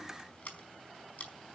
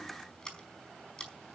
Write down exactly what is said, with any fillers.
(no speech)